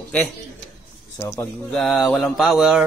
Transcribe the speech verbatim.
Okay. So pag uh, walang power,